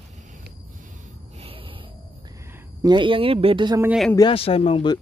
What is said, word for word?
Nyai yang ini beda sama nyai yang biasa emang,